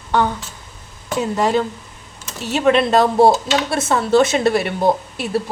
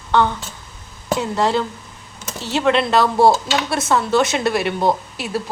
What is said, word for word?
ആ എന്തായാലും ഈ ഇവിടെ ഉണ്ടാവുമ്പോൾ നമുക്കൊരു സന്തോഷമുണ്ട് വരുമ്പോൾ ഇത്